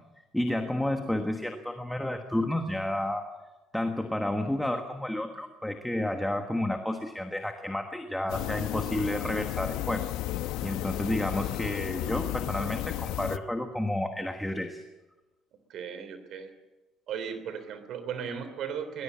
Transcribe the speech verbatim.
Y ya como después de cierto número de turnos, ya tanto para un jugador como el otro, puede que haya como una posición de jaque mate y ya sea imposible reversar el juego. Y entonces digamos que yo personalmente comparo el juego como el ajedrez. Ok, ok. Oye, por ejemplo, bueno, yo me acuerdo que